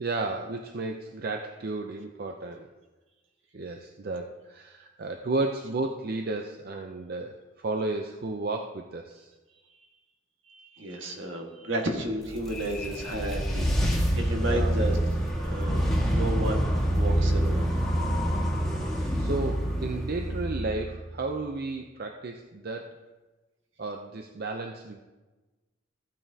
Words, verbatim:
Yeah, which makes gratitude important. Yes, that uh, towards both leaders and uh, followers who walk with us. Yes, uh, gratitude humanizes hierarchy. It reminds Yeah. us uh, no one walks alone. So, in day-to-day life, how do we practice that or this balanced?